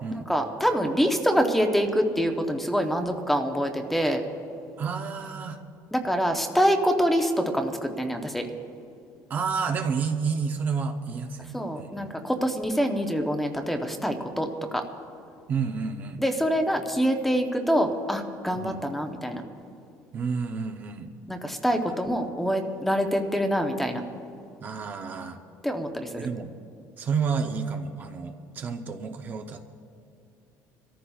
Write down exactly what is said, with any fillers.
なんか多分リストが消えていくっていうことにすごい満足感を覚えてて、あだからしたいことリストとかも作ってんねん私。あ、ああ、でもいい、いい、それはいいやつやそうなんね。か今年にせんにじゅうごねん例えばしたいこととかうんうんでそれが消えていくとあ頑張ったなみたいな、うん。うんうんうん。なんかしたいことも終えられてってるなみたいなっあて思ったりすあ、でる。も、それはいいかも。あの、ちゃんと目標を立